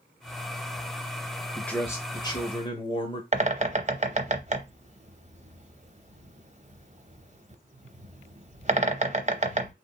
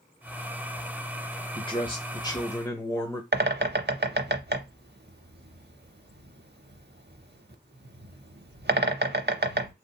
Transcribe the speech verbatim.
He dressed the children in warmer...